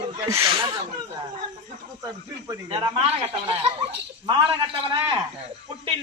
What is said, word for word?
மானம் கட்டவன மானம் கட்டவன புட்டி